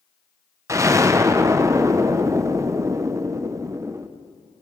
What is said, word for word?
(no speech)